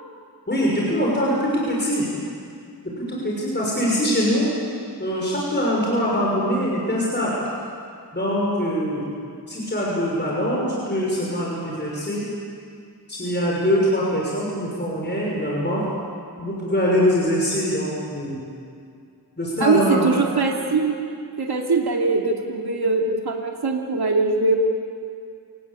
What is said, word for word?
Oui, depuis longtemps, depuis tout petit. Depuis tout petit, parce qu'ici chez nous, euh, chaque endroit abandonné est un stade. Donc, euh, si tu as deux ballons, tu peux seulement exercer. S'il y a deux, trois personnes qui ne font rien également, vous pouvez aller vous exercer. Donc, euh, le stade. Ah oui, c'est toujours facile. C'est facile d'aller de trouver euh, deux, trois personnes pour aller jouer